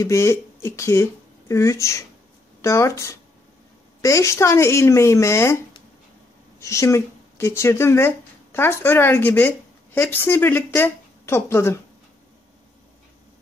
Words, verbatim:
bir, iki, üç, dört, beş tane ilmeğime şişimi geçirdim ve ters örer gibi hepsini birlikte topladım.